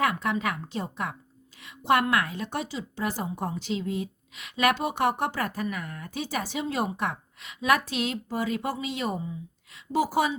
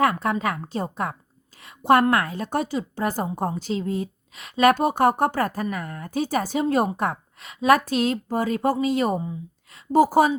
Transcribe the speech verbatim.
ถามคำถามเกี่ยวกับความหมายและก็จุดประสงค์ของชีวิตและพวกเขาก็ปรารถนาที่จะเชื่อมโยงกับลัทธิบริโภคนิยมบุคคล